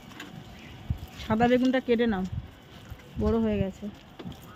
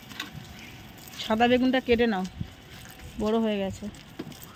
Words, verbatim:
সাদা বেগুনটা কেটে নাও, বড় হয়ে গেছে।